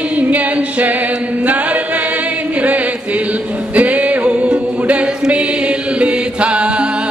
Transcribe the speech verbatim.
Ingen känner längre till det ordets militär.